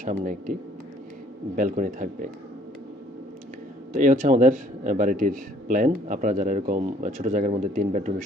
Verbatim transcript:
সামনে একটি ব্যালকনি থাকবে। তো এই হচ্ছে আমাদের বাড়িটির প্ল্যান। আপনারা যারা এরকম ছোট জায়গার মধ্যে তিন বেডরুম